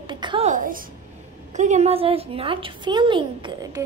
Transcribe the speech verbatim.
because Cookie Mother is not feeling good.